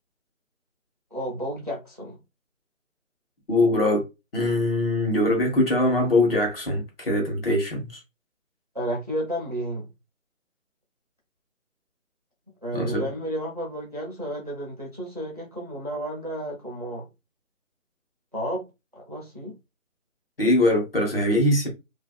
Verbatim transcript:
o Bo Jackson? Uh, bro. Mm, yo creo que he escuchado más Bo Jackson que The Temptations. La verdad es que yo también. Eh, yo Entonces, también me iría más por Bo Jackson. A ver, The Temptations se ve que es como una banda como pop, algo así. sí, bueno, pero se ve viejísimo.